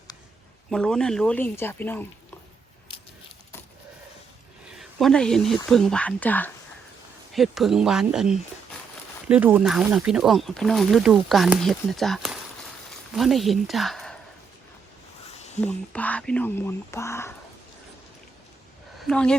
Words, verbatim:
มาโลนั่นโลลิงจ้าพี่น้องว่าได้เห็นเห็ดเพิงหวานจ้าเห็ดเพิงหวานอันฤดูหนาวนะพี่น้องพี่น้องฤดูการเห็ดนะจ้าว่าได้เห็นจ้าหมุนปลาพี่น้องหมุนปลาน้อง